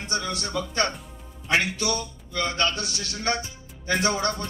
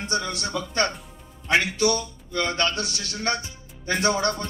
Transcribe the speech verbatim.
व्यवसाय बघतात आणि तो दादर स्टेशनलाच त्यांचा वडापाव